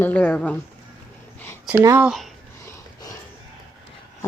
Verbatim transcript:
the living room. So now